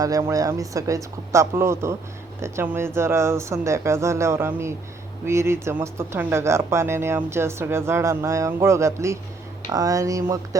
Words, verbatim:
आल्यामुळे आम्ही सगळेच खूप तापलो होतो. त्याच्यामुळे जरा संध्याकाळ झाल्यावर आम्ही विहिरीचं मस्त थंडगार पाण्याने आमच्या सगळ्या झाडांना आंघोळ घातली आणि मग त्या